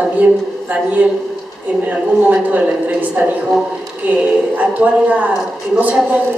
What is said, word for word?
También Daniel en algún momento de la entrevista dijo que actuar era que no se había